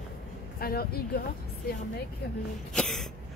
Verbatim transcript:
Alors Igor, c'est un mec euh,